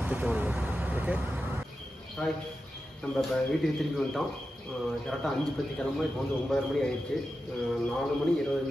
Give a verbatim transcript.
Okay hi, நம்ம இப்போ வீட்டுக்கு திரும்பி வந்துட்டோம். கரெக்டாக அஞ்சு பத்து கிளம்ப இப்போ வந்து ஒன்பதரை மணி ஆயிடுச்சு. நாலு மணி இருபது